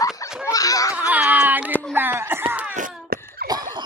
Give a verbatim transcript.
Kena.